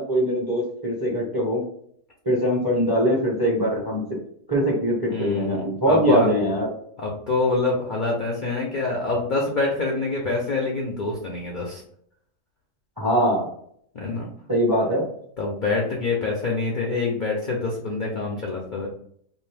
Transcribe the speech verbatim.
कोई मेरे दोस्त फिर से इकट्ठे हो, फिर से हम फंड डालें, फिर से एक बार हम फिर से क्रिकेट खेलेंगे यार, बहुत याद है यार। अब तो मतलब हालात ऐसे हैं कि अब दस बैट खरीदने के पैसे हैं लेकिन दोस्त नहीं है दस। हाँ है ना। सही बात है। तब बैट के पैसे नहीं थे, एक बैट से दस बंदे काम चलाते थे।